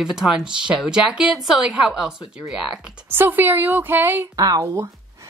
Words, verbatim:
Louis Vuitton show jacket. So like, how else would you react? Sophie, are you okay? Ow.